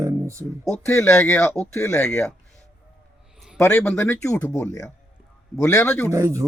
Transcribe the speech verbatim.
ਉੱਥੇ ਲੈ ਗਿਆ ਉੱਥੇ ਲੈ ਗਿਆ ਪਰ ਇਹ ਬੰਦੇ ਨੇ ਝੂਠ ਬੋਲਿਆ ਬੋਲਿਆ ਨਾ ਝੂਠ।